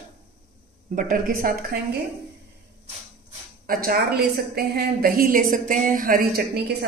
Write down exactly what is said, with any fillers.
Butter के साथ खाएंगे। अचार ले सकते हैं, दही ले सकते हैं, हरी चटनी के साथ